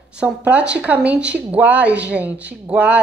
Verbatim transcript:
São praticamente iguais, gente, iguais.